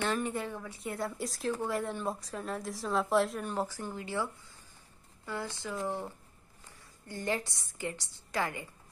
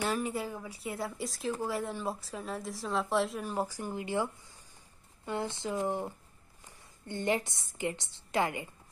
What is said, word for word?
ध्यान नहीं करेगा, बल्कि ये था इस क्यू को कैसे अनबॉक्स करना। This is my first unboxing video, so let's get started.